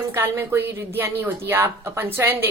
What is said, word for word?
काल में कोई रिद्धियां नहीं होती। आप अपन स्वयं